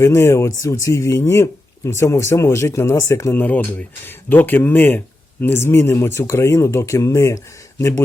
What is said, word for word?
Вини у цій війні, у цьому всьому лежить на нас, як на народові. Доки ми не змінимо цю країну, доки ми не будемо